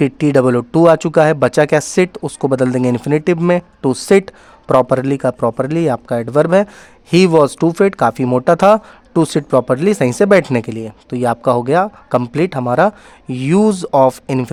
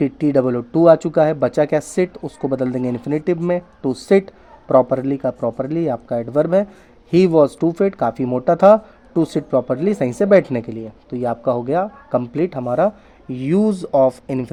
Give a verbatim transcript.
T double O two आ चुका है, बचा क्या सिट, उसको बदल देंगे इन्फिनेटिव में, टू सिट, प्रॉपरली का प्रॉपरली आपका एडवर्ब है, ही वॉज टू फिट काफ़ी मोटा था, टू सिट प्रॉपरली सही से बैठने के लिए। तो ये आपका हो गया कंप्लीट हमारा यूज़ ऑफ इन्फिनेटिव।